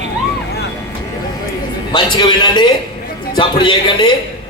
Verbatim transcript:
మంచిగా వినండి, చప్పుడు చేయకండి.